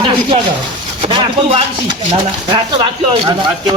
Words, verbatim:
ના તું વાગશી ના ના રાત તો વાગ્યો હોય છે